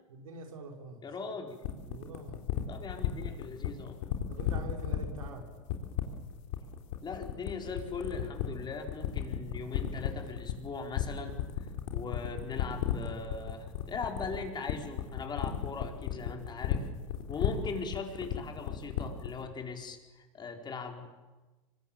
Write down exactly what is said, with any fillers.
الدنيا سهله خالص يا راجل والله. طب يا عم الدنيا في اللذيذ اهو. انت عامل ايه في النادي بتاعك؟ لا الدنيا زي الفل الحمد لله. ممكن يومين ثلاثه في الاسبوع مثلا، وبنلعب بنلعب بقى اللي انت عايزه. انا بلعب كوره اكيد زي ما انت عارف، وممكن نشفت لحاجه بسيطه اللي هو تنس. آه، تلعب